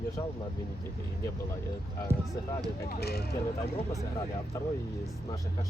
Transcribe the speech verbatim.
Езжал на две недели и не было. А сыграли, как бы, первый тайм ровно сыграли, а второй из наших ошибок